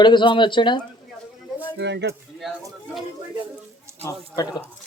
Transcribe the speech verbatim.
స్వామి వచ్చాడా పట్టుకో.